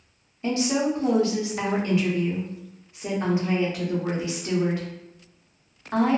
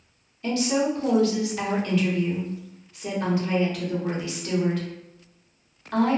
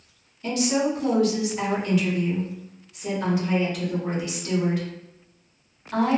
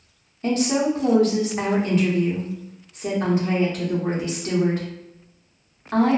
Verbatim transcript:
"And so closes our interview," said Andrea to the worthy steward. "I